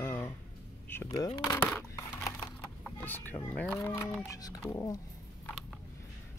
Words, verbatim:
uh, Chevelle, this Camaro, which is cool.